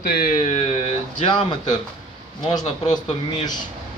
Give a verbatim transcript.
Діаметр можна просто між